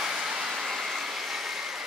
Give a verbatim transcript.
(no speech)